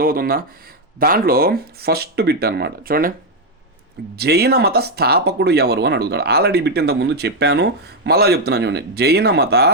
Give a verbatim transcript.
చదువుతున్నా. దాంట్లో first bit అనమాట చూడండి, జైన మత స్థాపకుడు ఎవరు అని అడుగుతాడు. ఆల్రెడీ బిట్ ఇంతకుముందు చెప్పాను, మళ్ళీ చెప్తున్నాను చూడండి. జైన మత